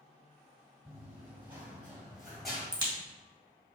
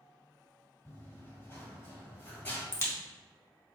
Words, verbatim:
(no speech)